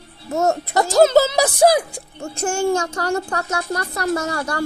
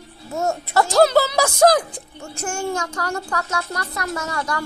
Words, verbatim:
Bu köyün, atom bombası. Bu köyün yatağını patlatmazsan ben adam